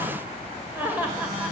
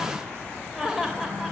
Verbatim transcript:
(no speech)